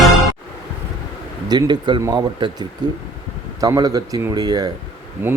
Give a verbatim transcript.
திண்டுக்கல் மாவட்டத்திற்கு தமிழகத்தினுடைய முன்